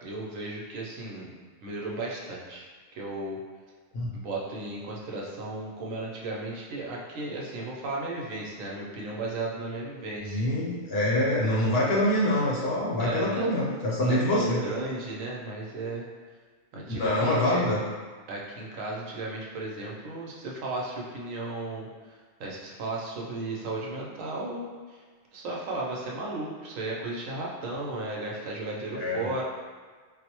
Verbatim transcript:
eu vejo que assim, melhorou bastante. Que eu Hum, boto em consideração como era antigamente, que aqui, assim, eu vou falar a minha vivência, né? A minha opinião baseada na minha vivência. sim, é, não, não vai pela minha não, é só vai É, pela tua não, mesmo. Quero não saber é de opinião você. grande, né? Mas é. Não, é Antigamente, válida. aqui em casa, antigamente, por exemplo, se você falasse de opinião, eh, se você falasse sobre saúde mental, o pessoal ia falar, você é maluco, isso aí é coisa de charlatão, é gastar jogar dinheiro É, fora.